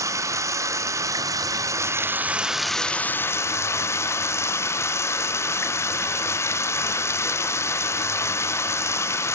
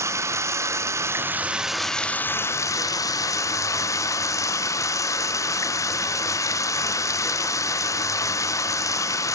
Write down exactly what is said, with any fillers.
(no speech)